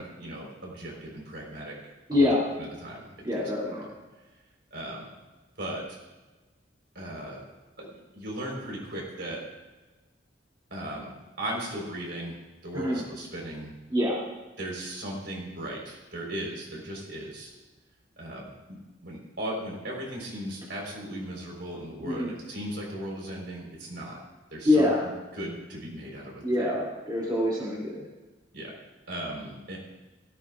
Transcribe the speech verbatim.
you know, objective and pragmatic yeah. at the time. Yeah, definitely. Um, but uh, you learn pretty quick that um, I'm still breathing, the world mm-hmm. is still spinning. Yeah. There's something right. There is. There just is. Um, when, all, when everything seems absolutely miserable in the world, mm-hmm. it seems like the world is ending, it's not. There's yeah. something good to be made out of it. Yeah, there's always something good. Yeah. Um, and,